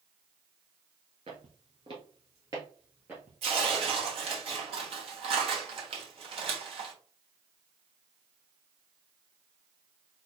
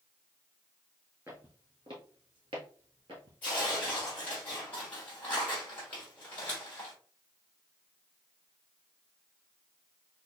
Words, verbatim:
(no speech)